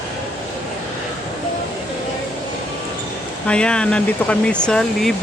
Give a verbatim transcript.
Ayan, nandito kami sa Libre.